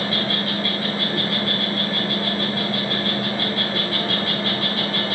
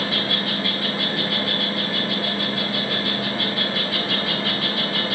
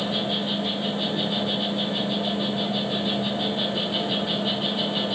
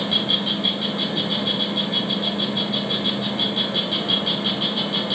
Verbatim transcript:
(no speech)